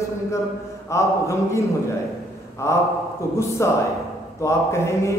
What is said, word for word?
सुनकर आप गमगीन हो जाए, आपको गुस्सा आए, तो आप कहेंगे